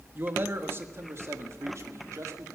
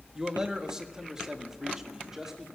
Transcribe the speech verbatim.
Your letter of September seventh reached me just before